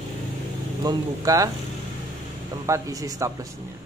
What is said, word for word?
membuka tempat isi staplesnya.